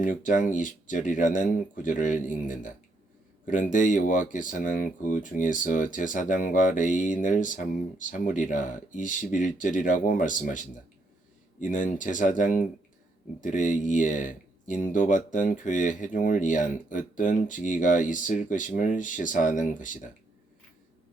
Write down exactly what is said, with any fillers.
육 장 이십 절이라는 구절을 읽는다. 그런데 여호와께서는 그 중에서 제사장과 레위인을 삼, 삼으리라 이십일 절이라고 말씀하신다. 이는 제사장들에 의해 인도받던 교회 회중을 위한 어떤 직위가 있을 것임을 시사하는 것이다.